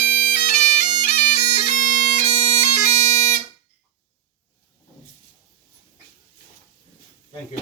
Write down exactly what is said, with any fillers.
Thank you.